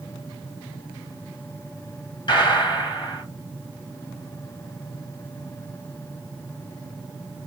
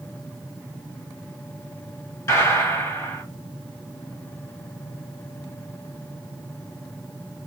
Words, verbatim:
(no speech)